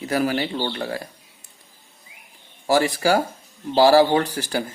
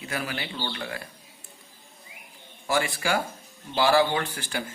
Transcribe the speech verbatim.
इधर मैंने एक लोड लगाया और इसका बारह वोल्ट सिस्टम है।